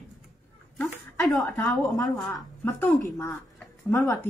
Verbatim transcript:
no I don't. Dawo amaru ha. Matong ki ma. Amaru ha